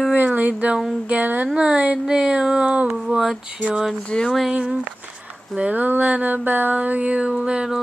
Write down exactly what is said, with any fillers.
I really don't get an idea of what you're doing. Little Annabelle, you little